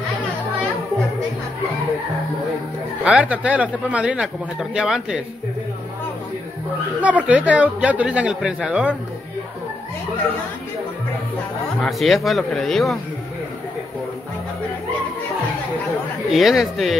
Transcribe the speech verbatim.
A ver, tortéalo usted, pues, madrina, como se torteaba antes. No, porque ahorita ya, ya utilizan el prensador. Así es, fue lo que le digo. Y es este...